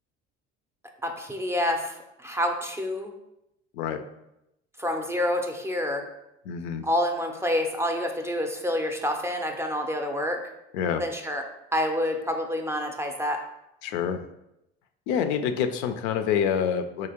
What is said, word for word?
a P D F how-to Right. from zero to here, Mhm. all in one place, all you have to do is fill your stuff in, I've done all the other work, Yeah. then sure, I would probably monetize that. Sure. Yeah, I need to get some kind of a, uh, like